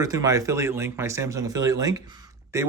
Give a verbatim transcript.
through my affiliate link, my Samsung affiliate link, they